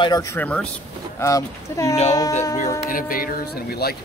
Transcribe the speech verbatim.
Our trimmers. Um, you know that we're innovators and we like